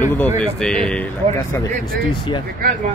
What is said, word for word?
Saludos desde la Casa de Justicia